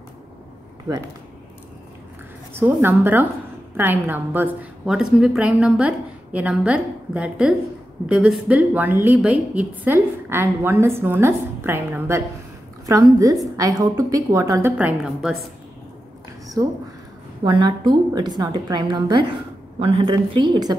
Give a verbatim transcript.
twelve. So number of prime numbers. What is meant by prime number? A number that is divisible only by itself, and one is known as prime number. From this I have to pick what are the prime numbers. So one hundred two, it is not a prime number. one hundred three, it's a